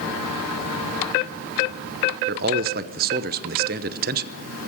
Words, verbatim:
They're always like the soldiers when they stand at attention.